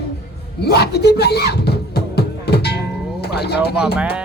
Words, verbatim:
งวดไปที่ไปแล้วโอ้ยโยมาแม่